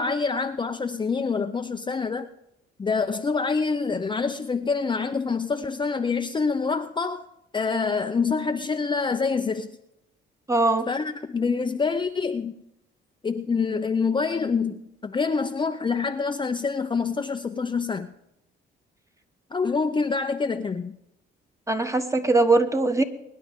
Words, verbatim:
عيل عنده عشر سنين ولا اتناشر سنة، ده ده أسلوب عيل معلش في الكلمة عنده خمستاشر سنة بيعيش سن مراهقة، آه، مصاحب شلة زي الزفت. اه فأنا بالنسبة لي ال- الموبايل غير مسموح لحد مثلا سن خمستاشر ستاشر سنة، أو ممكن بعد كده كمان. انا حاسه كده برضو، غير